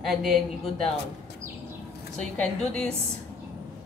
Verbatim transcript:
and then you go down. So you can do this